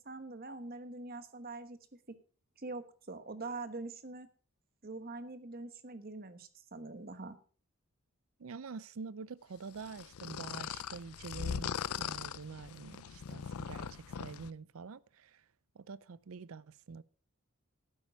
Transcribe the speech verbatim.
insandı ve onların dünyasına dair hiçbir fikri yoktu. O daha dönüşümü, ruhani bir dönüşüme girmemişti sanırım daha. Ama aslında burada Koda da işte bağışlayıcılığın olduğunu öğreniyor. İşte aslında gerçek sevginin falan. O da tatlıydı aslında.